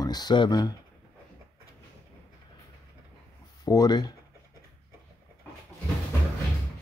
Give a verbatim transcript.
twenty-seven, forty,